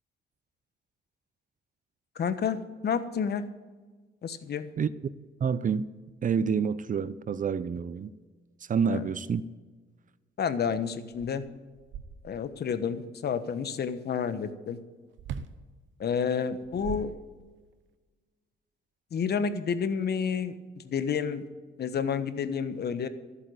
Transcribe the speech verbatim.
Kanka ne yaptın ya? Nasıl gidiyor? İyi, ne yapayım? Evdeyim, oturuyorum. Pazar günü bugün. Sen ne yapıyorsun? Ben de aynı şekilde e, oturuyordum. Sabahtan işlerimi falan hallettim. E, bu İran'a gidelim mi? Gidelim. Ne zaman gidelim? Öyle